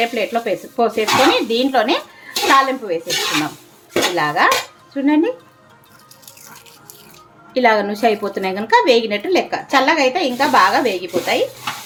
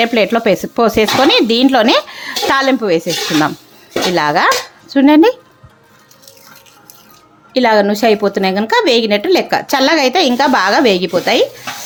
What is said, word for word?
ప్లేట్లో పోసి పోసేసుకొని దీంట్లోనే తాలింపు వేసేసుకుందాం. ఇలాగా చూడండి, ఇలాగ నుసి అయిపోతున్నాయి కనుక వేగినట్టు లెక్క. చల్లగా అయితే ఇంకా బాగా వేగిపోతాయి.